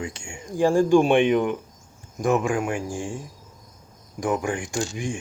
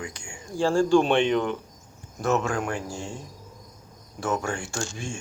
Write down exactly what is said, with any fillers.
Я не думаю, добре мені, добре і тобі.